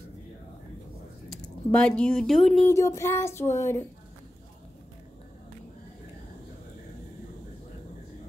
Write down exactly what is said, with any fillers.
But you do need your password.